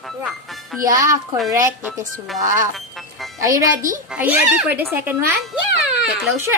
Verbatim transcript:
Rough. Yeah, correct. It is rough. Are you ready? Are you ready for the second one? Yeah. Okay, close your